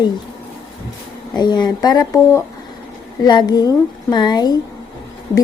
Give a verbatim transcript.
Ayan, para po laging may